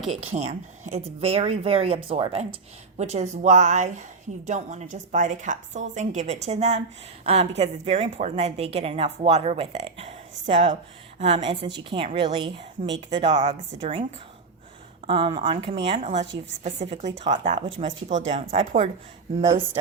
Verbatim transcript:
it can. It's very, very absorbent, which is why you don't want to just buy the capsules and give it to them, um, because it's very important that they get enough water with it. So, um, and since you can't really make the dogs drink um, on command unless you've specifically taught that, which most people don't. So I poured most of